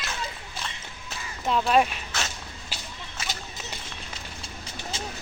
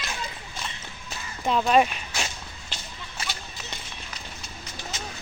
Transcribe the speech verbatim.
তা আবার